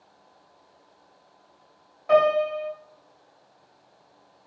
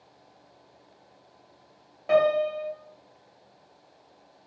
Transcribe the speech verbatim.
(no speech)